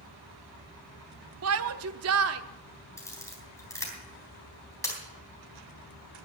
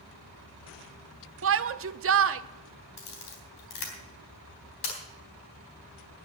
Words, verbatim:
Why won't you die?